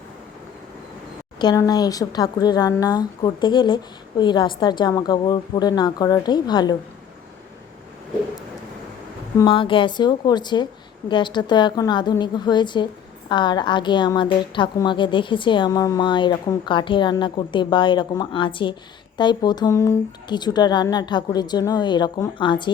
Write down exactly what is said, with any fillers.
কেননা এইসব ঠাকুরের রান্না করতে গেলে ওই রাস্তার জামা কাপড় পরে না করাটাই ভালো। মা গ্যাসেও করছে, গ্যাসটা তো এখন আধুনিক হয়েছে। আর আগে আমাদের ঠাকুমাকে দেখেছে আমার মা এরকম কাঠে রান্না করতে বা এরকম আঁচে, তাই প্রথম কিছুটা রান্না ঠাকুরের জন্য এরকম আঁচে